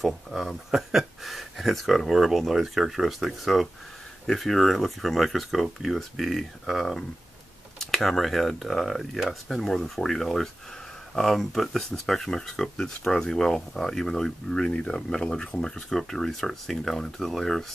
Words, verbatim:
Um, and it's got horrible noise characteristics. So if you're looking for a microscope, U S B, um, camera head, uh, yeah, spend more than forty dollars. Um, but this inspection microscope did surprisingly well, uh, even though you really need a metallurgical microscope to really start seeing down into the layers.